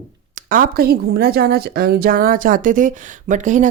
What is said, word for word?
आप कहीं घूमना जाना जाना चाहते थे बट कहीं ना